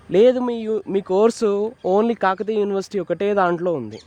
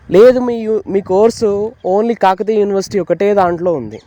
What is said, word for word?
లేదు మీ మీ course only Kakatiya university ఒకటే దాంట్లో ఉంది.